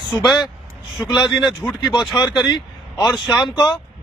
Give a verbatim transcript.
सुबह शुक्ला जी ने झूठ की बौछार करी और शाम को